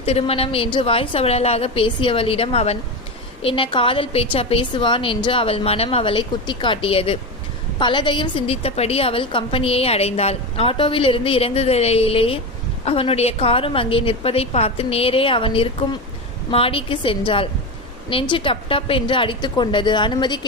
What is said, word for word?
திருமணம் என்று வாய் சவழலாக பேசியவளிடம் அவன் என்ன காதல் பேச்சா பேசுவான் என்று அவள் மனம் அவளை குத்தி காட்டியது. பலதையும் சிந்தித்தபடி அவள் கம்பெனியை அடைந்தாள். ஆட்டோவில் இருந்து இறங்குதலையிலே அவனுடைய காரும் அங்கே நிற்பதை பார்த்து நேரே அவன் இருக்கும் மாடிக்கு சென்றாள். நெஞ்சு டப் டப் என்று அடித்து கொண்டது. அனுமதி